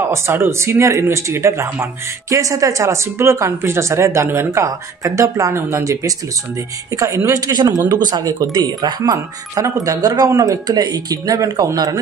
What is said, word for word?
వస్తాడు senior investigator Rahman. Case అయితే చాలా సింపుల్ గా కనిపించినా సరే దాని వెనుక పెద్ద ప్లాన్ ఉందని చెప్పేసి తెలుస్తుంది. ఇక ఇన్వెస్టిగేషన్ ముందుకు సాగే కొద్దీ రెహమాన్ తనకు దగ్గరగా ఉన్న వ్యక్తులే ఈ కిడ్నాప్ వెనుక ఉన్నారని